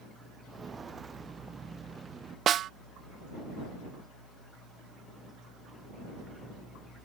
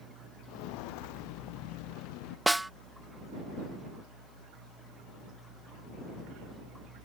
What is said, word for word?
(no speech)